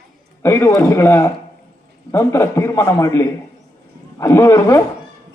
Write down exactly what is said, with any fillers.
ಐದು ವರ್ಷಗಳ ನಂತರ ತೀರ್ಮಾನ ಮಾಡಲಿ, ಅಲ್ಲಿವರೆಗೂ